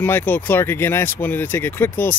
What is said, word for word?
Michael Clark again. I just wanted to take a quick little